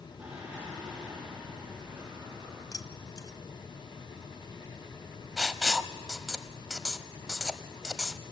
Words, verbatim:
(no speech)